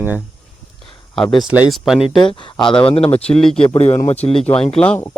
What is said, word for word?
அப்படியே ஸ்லைஸ் பண்ணிவிட்டு அதை வந்து நம்ம சில்லிக்கு எப்படி வேணுமோ சில்லிக்கு வாங்கிக்கலாம்.